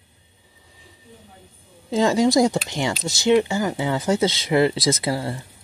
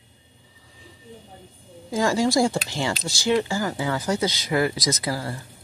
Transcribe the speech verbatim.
You know, it seems like I got the pants. The shirt, I don't know. I feel like the shirt is just gonna